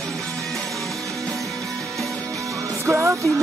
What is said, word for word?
Scruffy